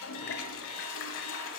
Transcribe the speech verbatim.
(no speech)